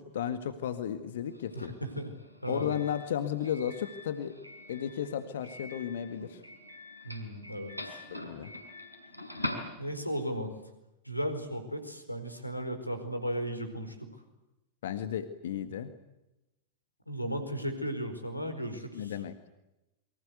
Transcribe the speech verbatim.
Daha önce çok fazla izledik ya film. Oradan ne yapacağımızı biliyoruz az çok. Tabii evdeki hesap çarşıya da uymayabilir. Hmm, evet. Neyse o zaman. Güzel bir sohbet. Bence senaryo etrafında bayağı iyice konuştuk. Bence de iyiydi. O zaman teşekkür ediyorum sana. Görüşürüz. Ne demek?